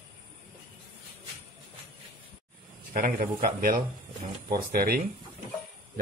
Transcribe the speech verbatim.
Sekarang kita buka bel power steering.